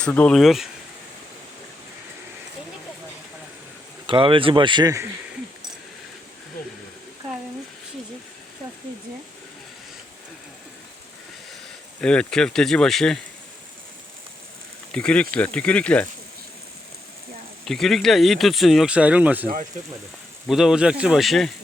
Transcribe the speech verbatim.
Su doluyor. Kahveci başı. Kahvemiz pişecek. Köfteci. Evet, köfteci başı. Tükürükle, tükürükle. Tükürükle iyi tutsun, yoksa ayrılmasın. Bu da ocakçı başı.